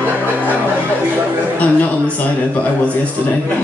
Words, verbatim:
I'm not on the cider, but I was yesterday.